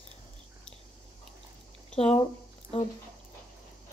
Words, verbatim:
So, um,